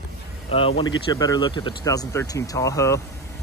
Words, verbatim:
I uh, want to get you a better look at the two thousand thirteen Tahoe.